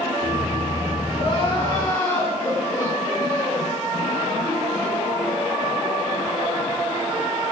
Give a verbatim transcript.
(no speech)